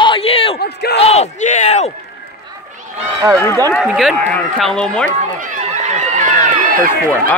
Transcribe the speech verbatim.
Oh, you! Let's go! Oh, you! All right, we done? We good? Count a little more? First four.